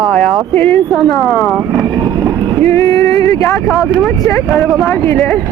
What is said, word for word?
Ay aferin sana. Yürü yürü yürü, gel kaldırıma çık, arabalar gelir.